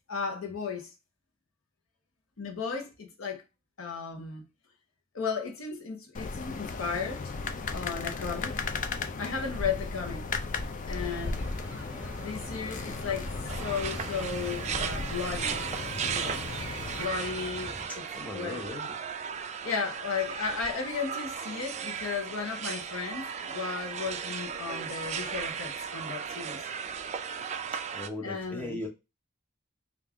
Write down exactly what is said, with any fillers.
Uh, The Boys. The Boys. It's like um, well, it's in, it's it's inspired on a comic. I haven't read the comic, and this series it's like so so uh, bloody, bloody. It's Oh, well, really? yeah, like I, I I began to see it because one of my friends was working on the visual effects on that series, Oh, that's hey, and you